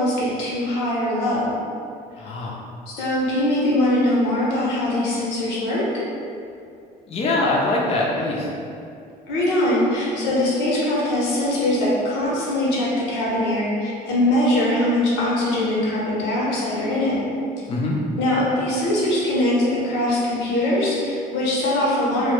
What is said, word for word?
get too high or low. So, do you maybe want to know more about how these sensors work? Right on. So, the spacecraft has sensors that constantly check the cabin air and measure how much oxygen and carbon dioxide are in it. Mm-hmm. Now, these sensors connect to the craft's computers, which set off alarms